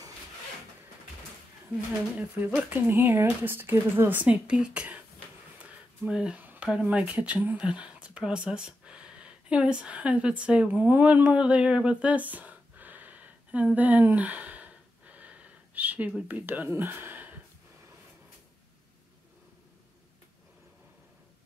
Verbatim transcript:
And then if we look in here, just to give a little sneak peek, my part of my kitchen, but it's a process. Anyways, I would say one more layer with this, and then she would be done.